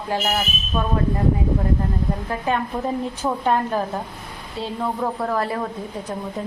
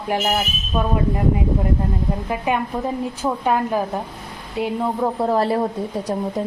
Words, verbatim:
आपल्याला परवडणार नाही परत आणायला, कारण का टेम्पो त्यांनी छोटा आणला होता, ते नो ब्रोकरवाले होते त्याच्यामुळे